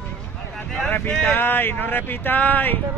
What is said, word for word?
No repitáis, no repitáis.